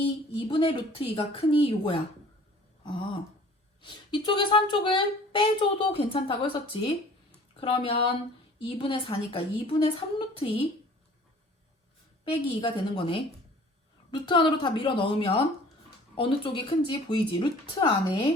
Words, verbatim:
이 이분의 루트 이가 크니 이거야. 아, 이쪽에서 한쪽을 빼줘도 괜찮다고 했었지. 그러면 이분의 사니까 이분의 삼 루트 이 빼기 이가 되는 거네. 루트 안으로 다 밀어 넣으면 어느 쪽이 큰지 보이지? 루트 안에